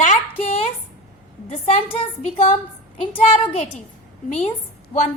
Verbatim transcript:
that case, the sentence becomes interrogative, means one